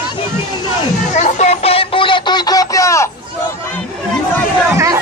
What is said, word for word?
Stop by Bullet to Ethiopia!